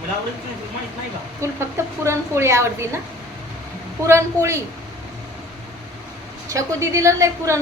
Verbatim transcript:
तुला फक्त पुरणपोळी आवडती ना? पुरणपोळी छकू दीदीला लय पुरण